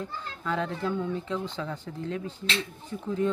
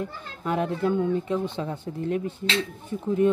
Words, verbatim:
আর আর যা মুমিকা গুছা কাছে দিলে বেশি চুকুরি